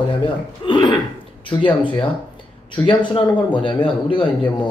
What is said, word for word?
뭐냐면 주기함수야. 주기함수라는 건 뭐냐면 우리가 이제 뭐